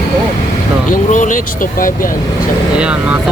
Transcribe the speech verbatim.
Oo. Oh. Yung Rolex, two point five yan. Ayan, mga